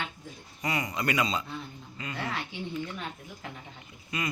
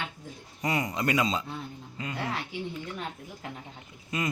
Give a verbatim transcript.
ಹ್ಞೂ ಅಮೀನಮ್ಮ ಆಕಿನ ಹಿಂದಿನ ಹಾಡ್ತಿದ್ಲು, ಕನ್ನಡ ಹಾಡ್ತಿದ್ಲು.